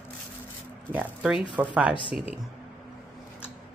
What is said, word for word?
Got three for five seating.